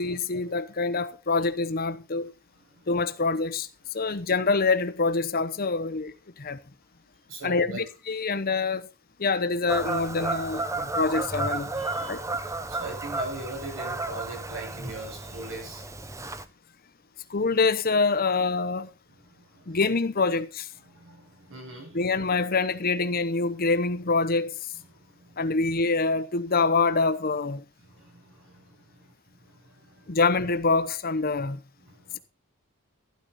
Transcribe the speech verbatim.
we see that kind of project is not too, too much projects. So general related projects also it happen. And So like, N P C and uh, yeah, there is a more than uh, projects available, right? so I think have you ever did any project like in your school days? School days, uh, uh, gaming projects. Mm-hmm. Me and my friend creating a new gaming projects, and we uh, took the award of uh, geometry box and uh,